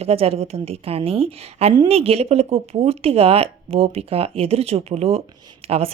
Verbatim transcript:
కరెక్ట్గా జరుగుతుంది. కానీ అన్ని గెలుపులకు పూర్తిగా ఓపిక, ఎదురుచూపులు అవసరం.